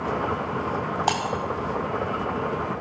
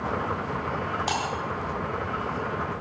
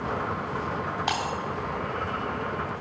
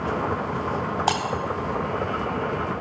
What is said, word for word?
(no speech)